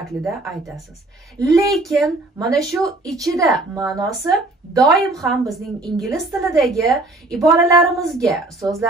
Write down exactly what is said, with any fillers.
shaklida aytasiz. Lekin mana shu ichida ma'nosi doim ham bizning ingliz tilidagi iboralarimizga, so'zlar